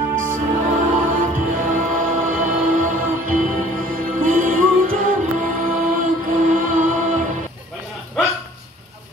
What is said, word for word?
(no speech)